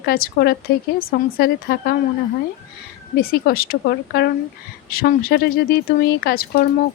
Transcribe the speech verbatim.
কাজ করার থেকে সংসারে থাকা মনে হয় বেশি কষ্টকর। কারণ সংসারে যদি তুমি কাজকর্ম